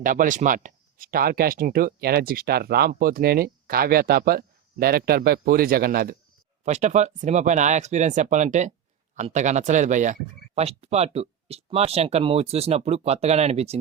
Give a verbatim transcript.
Double smart, star casting to energetic star Ram Pothineni, Kavya Thapar, director by puri Jagannadh. First of all cinema పైన ఆ experience చెప్పాలంటే అంతగా నచ్చలేదు భయ్య. First part smart Shankar movie చూసినప్పుడు కొత్తగానే అనిపించింది.